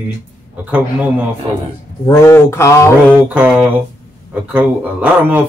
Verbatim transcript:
A couple more motherfuckers. Roll call. Roll call. A couple, a lot of motherfuckers.